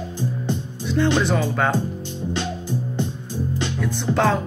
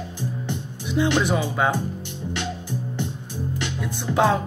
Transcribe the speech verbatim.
It's not what it's all about. It's about